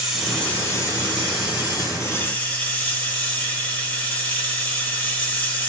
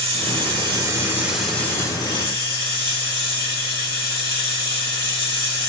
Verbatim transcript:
(no speech)